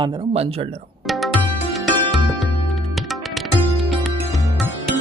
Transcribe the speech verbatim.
நிறம் மஞ்சள் நிறம்.